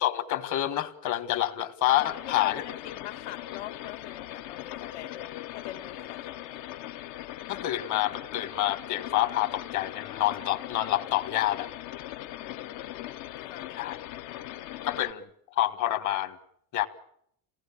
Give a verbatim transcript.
สองมันกำเคิมเนาะกำลังจะหลับละฟ้าผ่าขึ้นมาขัดเนาะเข้าใจเข้าใจถ้าตื่นมาแบบตื่นมาเสียงฟ้าผ่าตกใจเนี่ยนอนหลับนอนหลับต่อยากอ่ะก็เป็นความทรมานอยาก